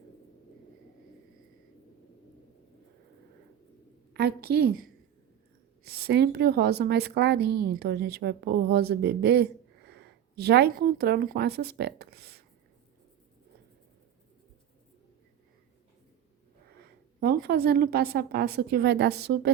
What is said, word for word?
Aqui, sempre o rosa mais clarinho, então a gente vai pôr o rosa bebê já encontrando com essas pétalas. Vamos fazendo passo a passo que vai dar super